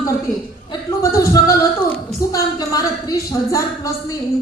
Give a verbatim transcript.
કરતી એટલું બધું સ્ટ્રગલ હતું. શું કામ કે મારે ત્રીસ હજાર પ્લસ ની